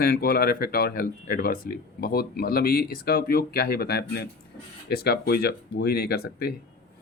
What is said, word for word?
Alcohol are effect और health adversely, बहुत मतलब ये इसका उपयोग क्या ही बताएं अपने, इसका आप कोई जब वो ही नहीं कर सकते।